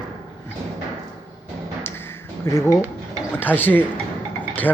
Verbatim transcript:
그리고 다시